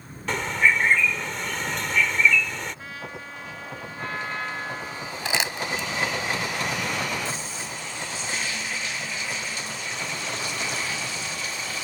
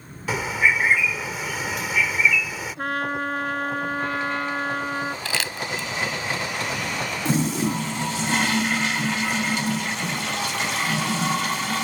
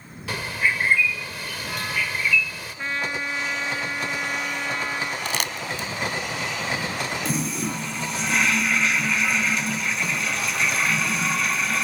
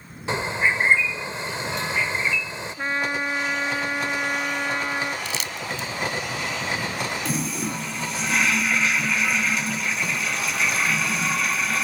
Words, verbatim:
(no speech)